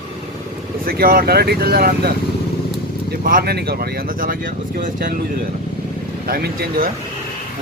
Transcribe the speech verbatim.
इससे क्या हो रहा, डायरेक्ट ही चल जा रहा अंदर, ये बाहर नहीं निकल पा रहा, ये अंदर चला गया, उसकी वजह से चैन लूज हो जाएगा, टाइमिंग चेंज हो है।